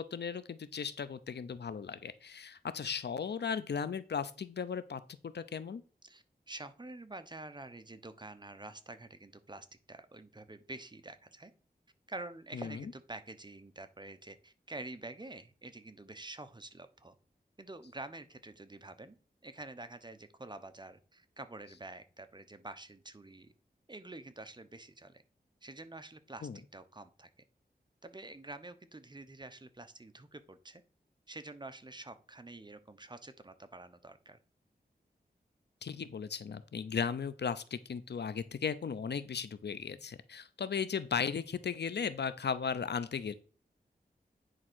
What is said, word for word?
পরিবর্তনেরও কিন্তু চেষ্টা করতে কিন্তু ভালো লাগে। আচ্ছা শহর আর গ্রামের প্লাস্টিক ব্যবহারের পার্থক্যটা কেমন? শহরের বাজার আর এই যে দোকান আর রাস্তাঘাটে কিন্তু প্লাস্টিকটা ওইভাবে বেশি দেখা যায়। কারণ এখানে হুম। কিন্তু প্যাকেজিং তারপরে এই যে ক্যারি ব্যাগে এটি কিন্তু বেশ সহজলভ্য। কিন্তু গ্রামের ক্ষেত্রে যদি ভাবেন, এখানে দেখা যায় যে খোলা বাজার, কাপড়ের ব্যাগ, তারপরে যে বাঁশের ঝুড়ি এগুলোই কিন্তু আসলে বেশি চলে। সেজন্য আসলে হুম। প্লাস্টিকটাও কম থাকে। তবে গ্রামেও কিন্তু ধীরে, ধীরে আসলে প্লাস্টিক ঢুকে পড়ছে। সেজন্য আসলে সবখানেই এরকম সচেতনতা বাড়ানো দরকার। ঠিকই বলেছেন আপনি। গ্রামেও প্লাস্টিক কিন্তু আগের থেকে এখন অনেক বেশি ঢুকে গিয়েছে। তবে এই যে বাইরে খেতে গেলে বা খাবার আনতে গেলে